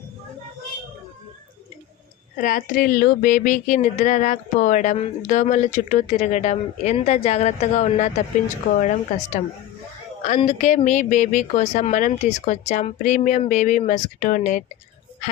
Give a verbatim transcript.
రాత్రిళ్ళు బేబీకి నిద్ర రాకపోవడం, దోమల చుట్టూ తిరగడం, ఎంత జాగ్రత్తగా ఉన్నా తప్పించుకోవడం కష్టం. అందుకే మీ బేబీ కోసం మనం తీసుకొచ్చాం ప్రీమియం బేబీ మస్కిటో నెట్.